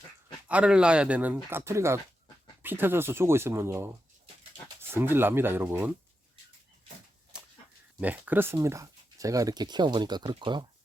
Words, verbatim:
알을 낳아야 되는 까투리가 피 터져서 죽어 있으면요 성질 납니다, 여러분. 네, 그렇습니다. 제가 이렇게 키워보니까 그렇고요.